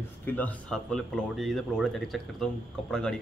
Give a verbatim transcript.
फिलहाल साथ वाले प्लॉट है, इधर प्लॉट है, जाके चेक करता हूँ। कपड़ा गाड़ी